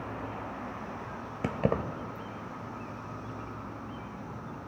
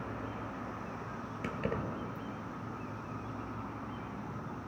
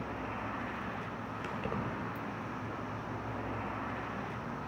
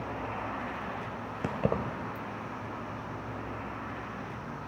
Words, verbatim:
(no speech)